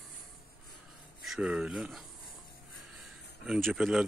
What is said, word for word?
Şöyle. Ön cephelerde